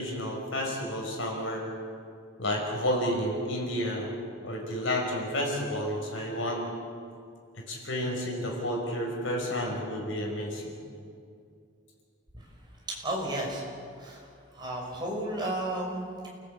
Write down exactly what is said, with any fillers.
traditional festival somewhere, like Holi in India or the Lantern Festival in Taiwan. Experiencing the folklore firsthand will be amazing. Oh yes, um, whole um